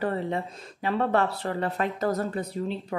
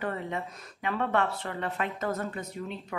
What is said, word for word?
இல்லை. நம்ம பாப் ஸ்டோரில் ஃபைவ் தௌசண்ட் ப்ளஸ் யூனிக்